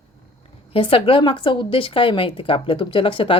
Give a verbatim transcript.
हे सगळं मागचा उद्देश काय माहिती का आपल्या तुमच्या लक्षात